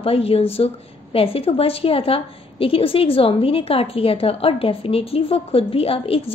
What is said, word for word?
पर युनसुक वैसे तो बच गया था, लेकिन उसे एक ज़ॉम्बी ने काट लिया था और डेफिनेटली वो खुद भी अब एक